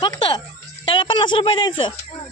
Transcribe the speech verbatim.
फक्त त्याला पन्नास रुपये द्यायचं.